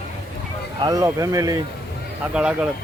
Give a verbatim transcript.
હાલો family આગળ આગળ